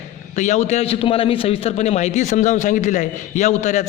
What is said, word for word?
तर या उतार्याची तुम्हाला मी सविस्तरपणे माहिती समजावून सांगितलेली आहे. या उतार्याचा